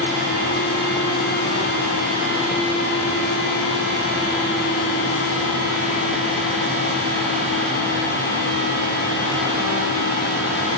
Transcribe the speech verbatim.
(no speech)